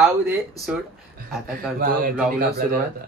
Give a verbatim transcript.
आऊ दे सोड आता करतो ब्लॉगला सुरुवात.